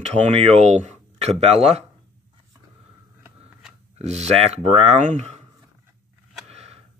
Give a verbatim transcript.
Antonio Cabela, Zach Brown,